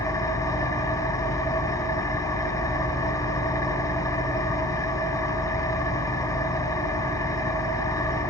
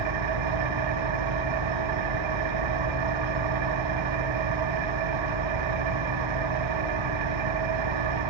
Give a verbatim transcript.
(no speech)